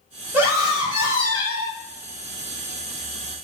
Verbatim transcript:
(no speech)